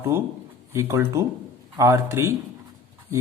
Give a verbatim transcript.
two equal to R three